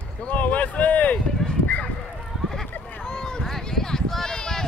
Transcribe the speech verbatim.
Come on, Wesley!